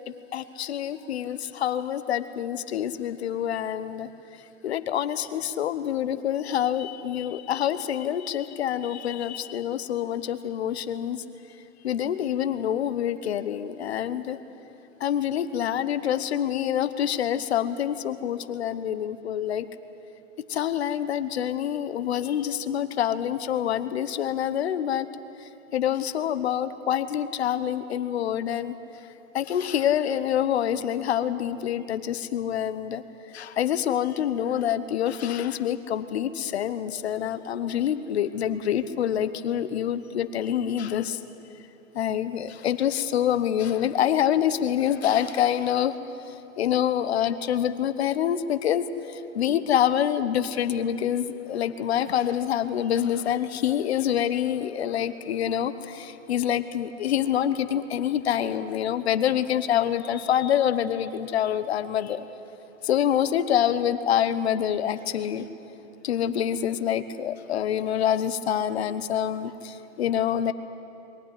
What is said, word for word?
It actually feels how much that place stays with you, and you know, it honestly so beautiful how you how a single trip can open up, you know, so much of emotions we didn't even know we were carrying. And I'm really glad you trusted me enough to share something so personal and meaningful. Like, it sounds like that journey wasn't just about traveling from one place to another, but it also about quietly traveling inward. And I can hear in your voice like how deeply it touches you. And I just want to know that your feelings make complete sense. And I'm, I'm really great, like grateful. Like you you you're telling me this. Like it was so amazing. Like I haven't experienced that kind of, you know, uh, trip with my parents because we travel differently. Because like my father is having a business and he is very uh, like you know, he's like he's not getting any time. You know, whether we can travel with our father or whether we can travel with our mother. So we mostly travel with our mother actually to the places like uh, you know Rajasthan and some you know like